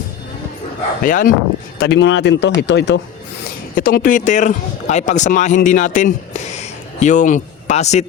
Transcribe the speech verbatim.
Ayan, tabi muna natin to. Ito, ito. Itong Twitter ay pagsamahin din natin yung Pasit